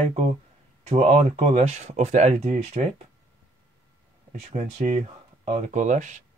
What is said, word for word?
go to all the colors of the L E D strip. As you can see, all the colors.